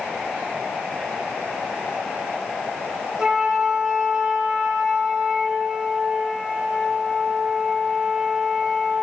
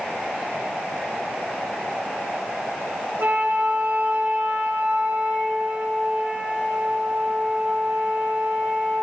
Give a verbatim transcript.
(no speech)